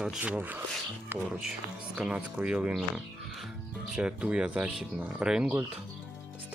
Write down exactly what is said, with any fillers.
Саджував поруч з канадською ялиною. Це туя західна Рейнголд.